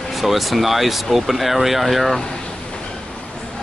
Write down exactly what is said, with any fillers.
So it's a nice open area here.